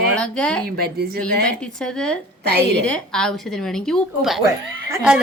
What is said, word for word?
മുളക്, മീൻ പറ്റിച്ചത്, തൈര്, ആവശ്യത്തിന് വേണമെങ്കിൽ ഉപ്പ്.